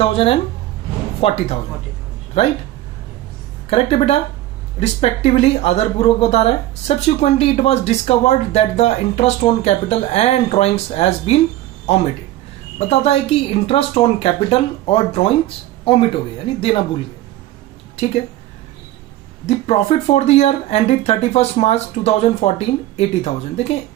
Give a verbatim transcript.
thousand and forty thousand, right? Correct है बेटा? Respectively, आदर पूर्वक बता रहा है. Subsequently, it was discovered that the interest on capital and drawings has been omitted. बताता है कि interest on capital और drawings omit हो गए, यानी देना भूल गए. ठीक है. The profit for the year ended thirty-first March twenty fourteen eighty thousand. देखें